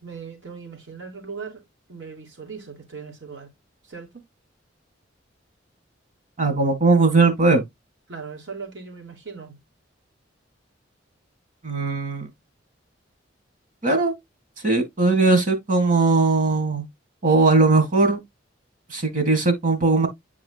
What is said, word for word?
me tengo que imaginar un lugar, me visualizo que estoy en ese lugar, ¿cierto? Ah, como cómo funciona el poder. Claro, eso es lo que yo me imagino. Mm, claro, sí, podría ser como, o a lo mejor, si quería ser como un poco más